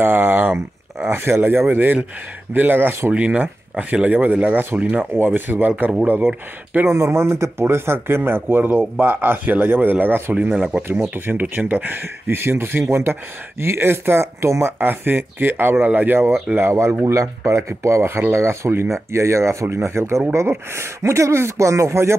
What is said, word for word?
hacia la llave del, de la gasolina, hacia la llave de la gasolina, o a veces va al carburador, pero normalmente por esa que me acuerdo va hacia la llave de la gasolina en la cuatrimoto ciento ochenta y ciento cincuenta, y esta toma hace que abra la llave, la válvula, para que pueda bajar la gasolina y haya gasolina hacia el carburador. Muchas veces cuando falla